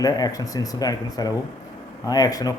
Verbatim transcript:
action scenes കാണിക്കുന്ന സ്ഥലവും ആ ആക്ഷനൊക്കെ